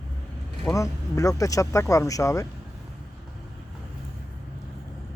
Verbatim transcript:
Onun blokta çatlak varmış abi.